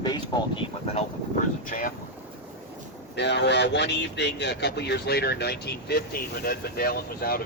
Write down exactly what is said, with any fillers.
baseball team with the help of the prison chaplain. Now, uh, one evening, a couple years later in nineteen fifteen, when Edmund Allen was out of